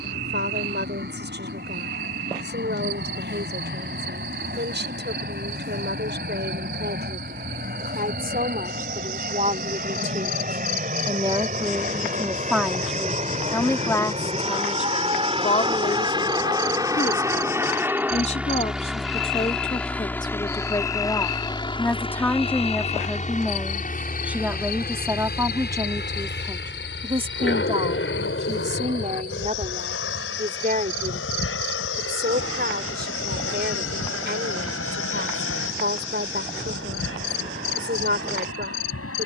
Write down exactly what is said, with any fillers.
Father, mother, and sisters were gone. Cinderella went to the hazel tree and sang. Then she took it into her mother's grave and planted it there. Cried so much that it was watered with her tears. And there it grew and became a fine tree. Tell me glass, tell me tree, of all the ladies in the world, who is it? When she grew up, she was betrothed to a prince who lived a great way off. And as the time drew near for her to be married, she got ready to set off on her journey to his country. But this queen died, and the king soon married another wife who was very beautiful, but so proud that she could not bear to think that anyone could surpass her. Falls brought back to her home. This is not the right way.